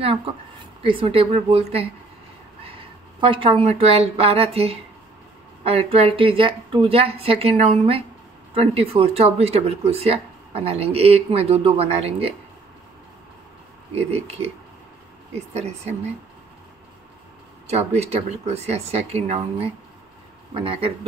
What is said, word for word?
आपको इसमें टेबल बोलते हैं। फर्स्ट राउंड में ट्वेल्व बारह थे और ट्वेल्व टू जा टू जा सेकेंड राउंड में ट्वेंटी फोर चौबीस डबल क्रोशिया बना लेंगे। एक में दो दो बना लेंगे। ये देखिए इस तरह से मैं चौबीस डबल क्रोशिया सेकेंड राउंड में बनाकर